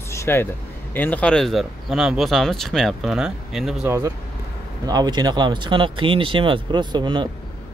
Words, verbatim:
ishlaydi. Endi qarangizlar, mana bosamiz chiqmayapti mana. Endi biz hozir buni obучение qilamiz. Hech qanaqa qiyin ish emas, просто buni